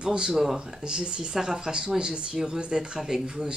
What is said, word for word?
Bonjour, je suis Sarah Frachon et je suis heureuse d'être avec vous